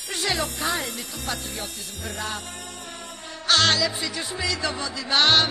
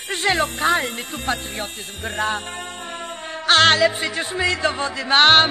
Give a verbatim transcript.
że lokalny tu patriotyzm gra. Ale przecież my dowody mamy.